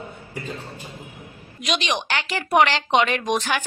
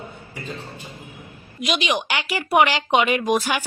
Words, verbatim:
এতে খরচা করতে হবে। যদিও একের পর এক করের বোঝা